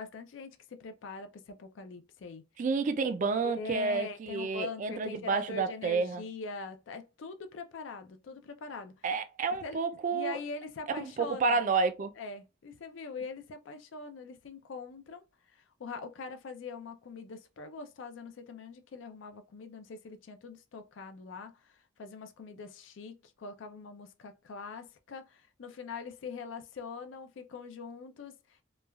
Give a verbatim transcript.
bastante gente que se prepara para esse apocalipse aí. Sim, que tem bunker, é, que tem um bunker, entra debaixo da de terra. Energia, é tudo preparado, tudo preparado. É, é um e, pouco... E aí ele se apaixona. É um pouco paranoico. É, e você viu? E eles se apaixonam, eles se encontram. O, o cara fazia uma comida super gostosa, eu não sei também onde que ele arrumava comida, não sei se ele tinha tudo estocado lá. Fazia umas comidas chique, colocava uma música clássica. No final eles se relacionam, ficam juntos.